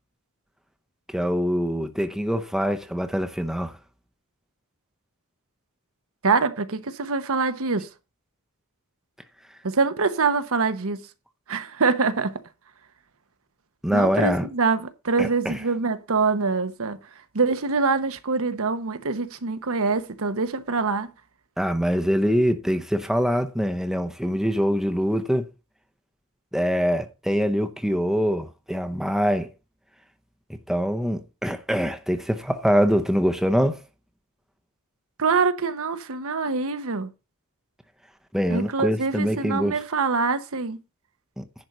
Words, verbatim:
Que é o The King of Fight, a batalha final. Cara, pra que que você foi falar disso? Você não precisava falar disso. Não Não, é. precisava trazer esse filme à tona, sabe? Deixa ele lá na escuridão, muita gente nem conhece, então deixa pra lá. Ah, mas ele tem que ser falado, né? Ele é um filme de jogo de luta. É, tem ali o Kyo, tem a Mai. Então, tem que ser falado. Tu não gostou, não? Claro que não, o filme é horrível. Bem, eu não conheço Inclusive, também se quem não me gosta. falassem.